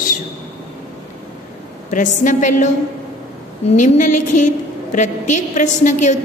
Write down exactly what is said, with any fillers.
प्रश्न पहलो, निम्नलिखित प्रत्येक प्रश्न के